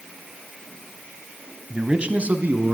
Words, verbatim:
The richness of the ore